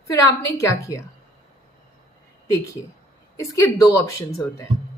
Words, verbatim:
फिर आपने क्या किया? देखिए, इसके दो ऑप्शंस होते हैं।